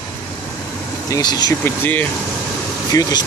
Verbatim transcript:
Tem esse tipo de filtros